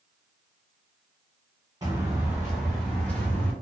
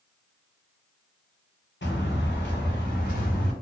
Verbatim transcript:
(no speech)